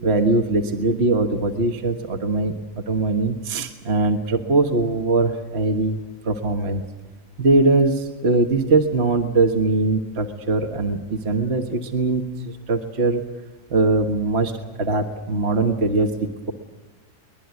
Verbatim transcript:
value flexibility of the positions, autonomy, autonomy and purpose over highly performance. They does, uh, this does not does mean structure and is unless it means structure uh, must adapt modern careers require